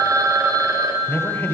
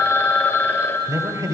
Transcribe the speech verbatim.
Never had